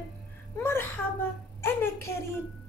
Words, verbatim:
مرحبا، أنا كريم،